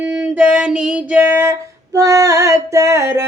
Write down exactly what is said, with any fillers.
ನಿಜ ಭಕ್ತರ